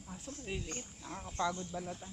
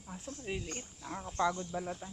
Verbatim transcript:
Kaso maliliit, nakakapagod balatan.